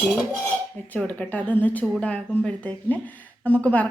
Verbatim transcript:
തീ വെച്ച് കൊടുക്കട്ടെ. അതൊന്ന് ചൂടാകുമ്പോഴത്തേക്കിന് നമുക്ക് വറ